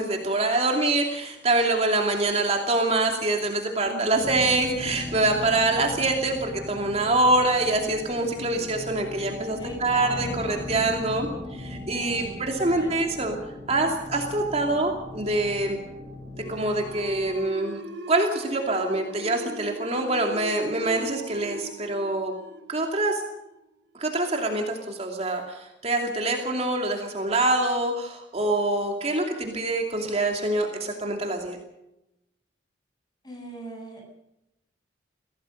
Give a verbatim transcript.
de tu hora de dormir, también luego en la mañana la tomas y desde en vez de pararte a las seis, me voy a parar a las siete porque tomo una hora y así es como un ciclo vicioso en el que ya empezaste tarde, correteando y precisamente eso, ¿has, has tratado de, de como de que, cuál es tu ciclo para dormir? ¿Te llevas el teléfono? Bueno, me, me, me dices que lees, pero ¿qué otras, qué otras herramientas tú usas? O sea, ¿te das el teléfono, lo dejas a un lado? ¿O qué es lo que te impide conciliar el sueño exactamente a las diez? Eh,